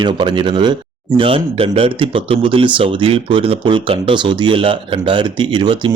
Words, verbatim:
പറഞ്ഞിരുന്നത്. ഞാൻ രണ്ടായിരത്തി പത്തൊമ്പതിൽ സൗദിയിൽ പോയിരുന്നപ്പോൾ കണ്ട സൗദിയല്ല രണ്ടായിരത്തി ഇരുപത്തി